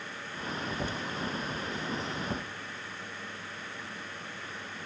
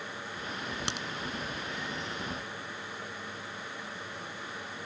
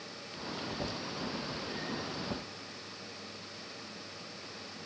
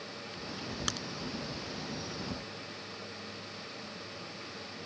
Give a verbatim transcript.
(no speech)